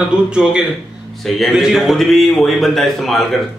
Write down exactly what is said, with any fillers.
दूध चो के सही है, दूध भी वही बंदा इस्तेमाल कर